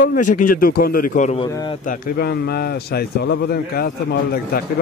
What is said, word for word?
سال میشه که اینجا دکانداری کارو بکنی؟ تقریبا ما شش ساله بودم که هستم، حالا تقریبا